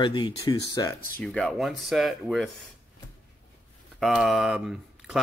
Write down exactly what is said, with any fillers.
are the two sets. You've got one set with um,